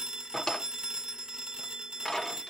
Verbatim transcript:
(no speech)